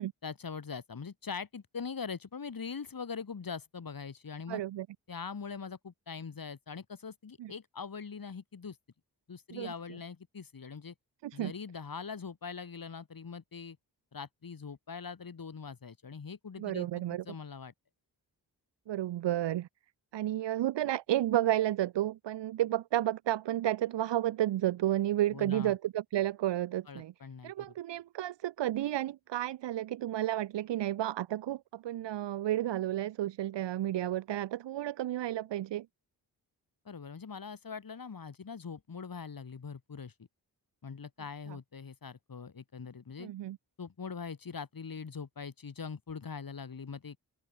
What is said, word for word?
हं. त्याच्यावर जायचा. म्हणजे चॅट इतकं नाही करायची, पण मी रील्स वगैरे खूप जास्त बघायची आणि मग बरोबर. त्यामुळे माझा खूप टाईम जायचा आणि कसं असतं, की हं. एक आवडली नाही की दुसरी, दुसरी आवडली दुसरी. नाही की तिसरी आणि म्हणजे जरी दहा ला झोपायला गेलं ना, तरी मग ते रात्री झोपायला तरी दोन वाजायचे आणि हे कुठेतरी बरोबर, चुकीचं बरोबर. मला वाटतंय. बरोबर. आणि अ, होतं ना, एक बघायला जातो, पण ते बघता-बघता आपण त्याच्यात वाहावतच जातो आणि वेळ हो कधी ना, जातो ते आपल्याला कळतच कळत नाही. पण नाही. तर मग बरोबर. नेमकं असं कधी आणि काय झालं, की तुम्हाला वाटलं, की नाही बा आता खूप आपण अ, वेळ घालवलाय सोशल त्या मीडियावर, तर आता थोडं कमी व्हायला पाहिजे? बरोबर. म्हणजे मला असं वाटलं ना, माझी ना झोपमोड व्हायला लागली भरपूर अशी. म्हटलं काय अच्छा. होतंय हे सारखं एकंदरीत म्हणजे हं, हं. झोपमोड व्हायची, रात्री लेट झोपायची, जंक फूड खायला लागली. मग ते